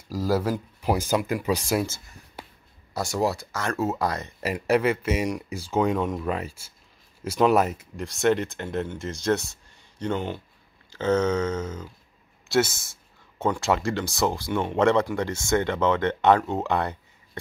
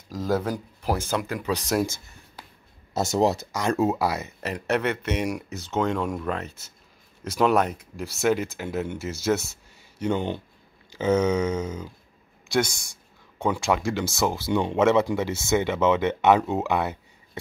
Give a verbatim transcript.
eleven point something percent as a what? R O I, and everything is going on right. It's not like they've said it and then there's just, you know, uh, just contradicted themselves. No, whatever thing that they said about the R O I